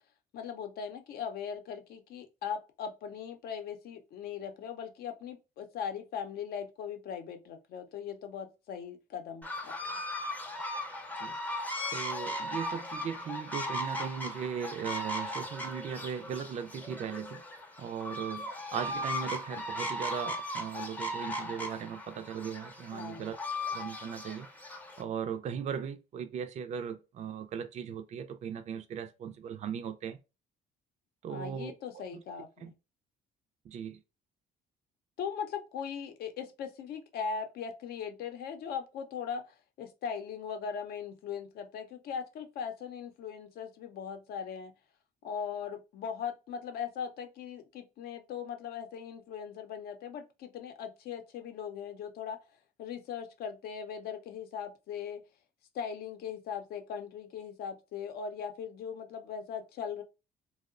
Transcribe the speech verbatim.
मतलब होता है ना कि अवेयर करके कि आप अपनी प्राइवेसी नहीं रख रहे हो बल्कि अपनी सारी फैमिली लाइफ को भी प्राइवेट रख रहे हो, तो ये तो बहुत सही कदम उठाया आपने। जी। तो ये सब चीज़ें थी जो कहीं न कहीं मुझे अ, सोशल मीडिया पे गलत लगती थी पहले से। और आज के टाइम में तो ख़ैर बहुत ही ज़्यादा अ, लोगों को इन चीज़ों के बारे में पता चल गया है कि हाँ, ये गलत नहीं करना चाहिए। और कहीं पर भी कोई भी ऐसी अगर अ, गलत चीज़ होती है तो कहीं न कहीं उसके रिस्पॉन्सिबल हम ही होते हैं। तो हाँ, ये तो वो सही सब कहा चीज़ें आपने। जी। तो मतलब कोई स्पेसिफिक ऐप या क्रिएटर है जो आपको थोड़ा स्टाइलिंग वगैरह में इन्फ्लुएंस करता है, क्योंकि आजकल फैशन इन्फ्लुएंसर्स भी बहुत सारे हैं और बहुत मतलब ऐसा होता है कि कितने तो मतलब ऐसे ही इन्फ्लुएंसर बन जाते हैं, बट कितने अच्छे अच्छे भी लोग हैं जो थोड़ा रिसर्च करते हैं वेदर के हिसाब से, स्टाइलिंग के हिसाब से, कंट्री के हिसाब से, और या फिर जो मतलब वैसा चल